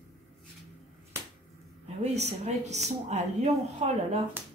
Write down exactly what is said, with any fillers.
Ah oui, c'est vrai qu'ils sont à Lyon. Oh là là.